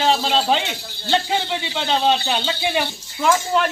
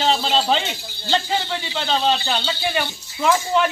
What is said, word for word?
मेरा भाई लखे रुपए की पैदावार चा लखे